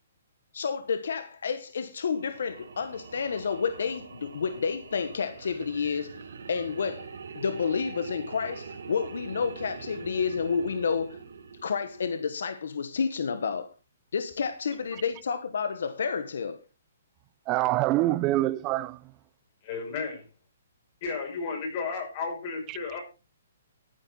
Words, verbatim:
So the cap, it's, it's two different understandings of what they what they think captivity is, and what the believers in Christ, what we know captivity is, and what we know Christ and the disciples was teaching about. This captivity they talk about is a fairy tale. Al, have you been to China? Amen. Yeah, you wanted to go. I, I was going to tell.